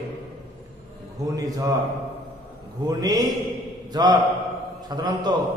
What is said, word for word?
ঘূর্ণিঝড় ঘূর্ণিঝড় সাধারণত